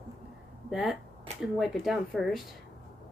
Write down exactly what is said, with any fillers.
that and wipe it down first.